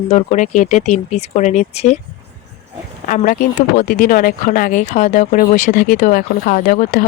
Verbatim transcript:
সুন্দর করে কেটে তিন পিস করে নিচ্ছি। আমরা কিন্তু প্রতিদিন অনেকক্ষণ আগেই খাওয়া দাওয়া করে বসে থাকি, তো এখন খাওয়া দাওয়া করতে হবে।